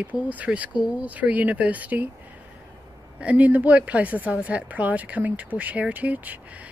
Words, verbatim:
people through school, through university, and in the workplaces I was at prior to coming to Bush Heritage.